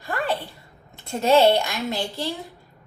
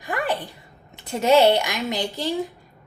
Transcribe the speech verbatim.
Hi, today I'm making